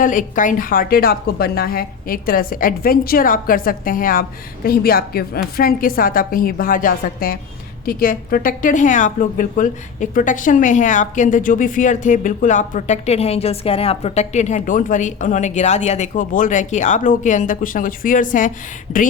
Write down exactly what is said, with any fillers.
एक kind hearted आपको बनना है, एक तरह से एडवेंचर आप कर सकते हैं, आप कहीं भी आपके फ्रेंड के साथ आप कहीं भी बाहर जा सकते हैं, ठीक है। प्रोटेक्टेड हैं आप लोग, बिल्कुल एक प्रोटेक्शन में हैं, आपके अंदर जो भी फियर थे बिल्कुल आप प्रोटेक्टेड हैं। एंजल्स कह रहे हैं आप प्रोटेक्टेड हैं, डोंट वरी। उन्होंने गिरा दिया, देखो बोल रहे हैं कि आप लोगों के अंदर कुछ ना कुछ फियर्स हैं, ड्रीम